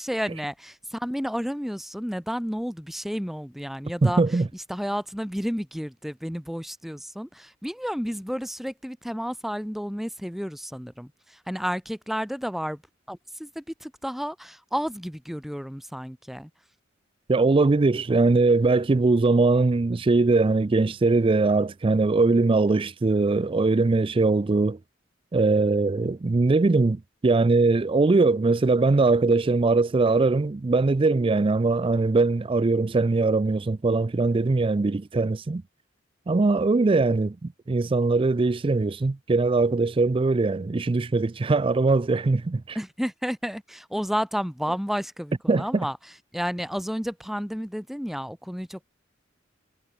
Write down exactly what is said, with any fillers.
şey hani sen beni aramıyorsun, neden, ne oldu, bir şey mi oldu yani, ya da işte hayatına biri mi girdi beni boşluyorsun. Bilmiyorum, biz böyle sürekli bir temas halinde olmayı seviyoruz sanırım. Hani erkeklerde de var bu ama sizde bir tık daha az gibi görüyorum sanki. Ya olabilir. Yani belki bu zamanın şeyi de hani gençleri de artık hani öyle mi alıştı, öyle mi şey oldu. Ee, Ne bileyim yani oluyor. Mesela ben de arkadaşlarımı ara sıra ararım. Ben de derim yani ama hani ben arıyorum sen niye aramıyorsun falan filan dedim yani bir iki tanesini. Ama öyle yani insanları değiştiremiyorsun. Genelde arkadaşlarım da öyle yani. İşi düşmedikçe aramaz yani. O zaten bambaşka bir konu ama yani az önce pandemi dedin ya, o konuyu çok